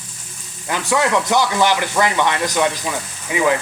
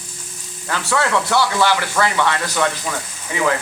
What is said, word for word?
And I'm sorry if I'm talking loud, but it's raining behind us, so I just want to... Anyway.